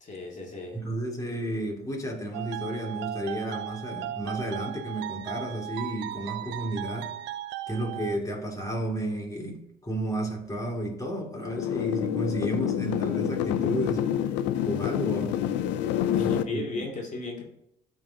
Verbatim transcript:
Sí, sí, sí. Entonces, eh, pucha, tenemos historias. Me gustaría más, a- más adelante que me contaras así con más profundidad qué es lo que te ha pasado, me, cómo has actuado y todo, para ver si, si coincidimos en tal vez actitudes o algo. Y bien, bien que sí, bien que